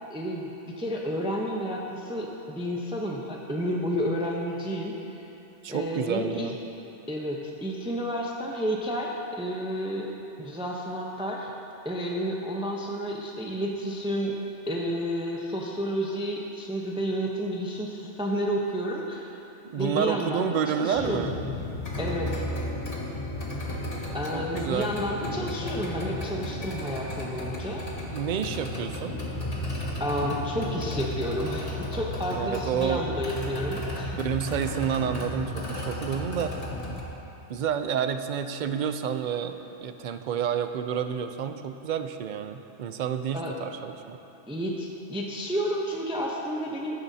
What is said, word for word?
Eee, bir kere öğrenme meraklısı bir insanım ben. Ömür boyu öğrenmeciyim. Çok Eee, benim güzel ilk ya. Evet, ilk üniversitem heykel, eee, güzel sanatlar. Eee, ondan sonra, işte, iletişim, eee, sosyoloji, şimdi de yönetim bilişim sistemleri okuyorum ve bir Bunlar yandan okuduğun da bölümler mi? çalışıyorum. Evet. Çok Eee, bir güzel. yandan da çalışıyorum. Ben hep çalıştım hayatım boyunca. Ne iş yapıyorsun? Aaa, çok iş yapıyorum. Çok fazla Evet, işi bir o anda yapıyorum. bölüm sayısından anladım çok iş okuduğunu da. Güzel, eğer hepsine yetişebiliyorsan ve e, tempoya ayak uydurabiliyorsan bu çok güzel bir şey yani. İnsanı dinç tutar Aaa, çalışmak. yet yetişiyorum çünkü aslında benim